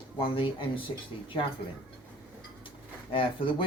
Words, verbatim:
won the M sixty Javelin. Uh, for the